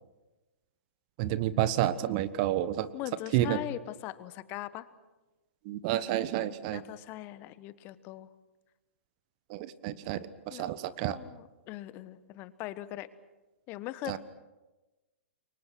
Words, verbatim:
มันจะมีปราสาทสมัยเก่าสักเหมือนสักจะใช่ที่หนึ่งปราสาทโอซาก้าปะอ่าใช่ใช่ใช่น่าจะใช่แหละอยู่เกียวโตเออใช่ใช่ปราสาแล้วทโอซาก้าก็เออเอออันนั้นไปด้วยก็ได้ยังไม่เคยจาก